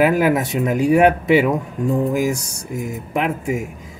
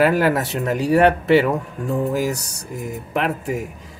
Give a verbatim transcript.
dan la nacionalidad, pero no es eh, parte